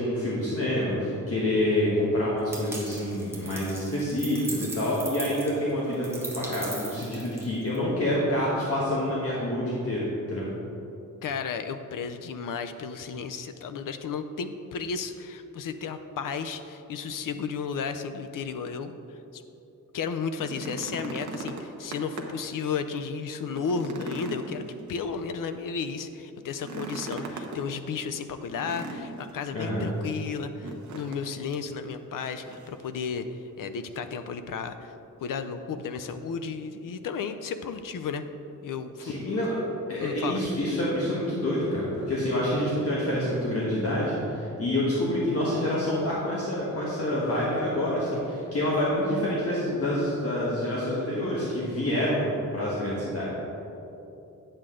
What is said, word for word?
um filme no cinema, querer comprar umas coisas assim mais específicas e tal, e ainda tem uma vida muito pacata, no sentido de que eu não quero carros passando na minha rua o dia inteiro, entendeu? Cara, eu prezo demais pelo silêncio. Você tá doido? Acho que não tem preço você ter a paz e o sossego de um lugar assim do interior. Eu quero muito fazer isso. Essa é a meta, assim. Se não for possível atingir isso novo ainda, eu quero que pelo menos na minha velhice eu tenha essa condição. Ter uns bichos assim pra cuidar, uma casa bem tranquila, no meu silêncio, na minha paz, pra poder é, dedicar tempo ali pra cuidar do meu corpo, da minha saúde e, e também ser produtivo, né? Eu Sim, não, é, é isso, isso, é, isso é muito doido, cara. Porque assim, eu acho que a gente não tem uma diferença muito grande de idade. E eu descobri que nossa geração tá com essa, com essa vibe agora, assim, que é uma vibe muito diferente das, das, das gerações anteriores, que vieram para as grandes cidades.